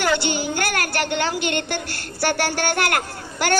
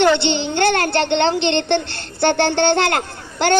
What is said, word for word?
रोजी इंग्रजांच्या गुलामगिरीतून स्वतंत्र झाला.